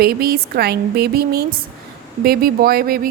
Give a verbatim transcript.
Baby is crying. Baby means baby boy, baby